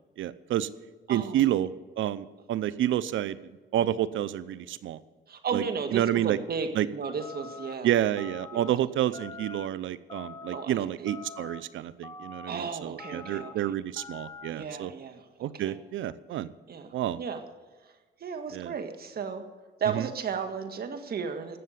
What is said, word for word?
Yeah, because in Oh. Hilo, um, on the Hilo side, all the hotels are really small. Oh, Like, no, no, you know this what I was mean? a Like big like no, this was yeah, this Yeah, was yeah. All the huge. hotels in Hilo are like, um, like, Oh, you I know, like see. eight stories kinda thing, you know what I mean? Oh, So, okay, yeah, they're okay, they're okay. really small, yeah, Yeah, so yeah, okay, okay. yeah, fun. Yeah, Wow. yeah. Yeah, it was Yeah. great, so that was a Mhm. challenge and a fear and a